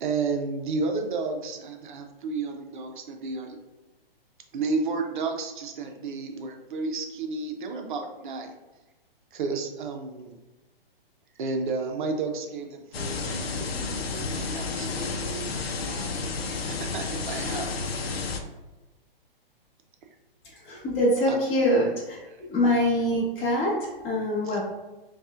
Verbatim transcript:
And the other dogs, and I have three other dogs that they are neighbor dogs, just that they were very skinny. They were about that, cause um, and uh, my dogs gave them if I have. That's so cute. My cat, um, well,